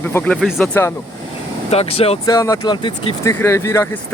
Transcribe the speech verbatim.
by w ogóle wyjść z oceanu. Także Ocean Atlantycki w tych rewirach jest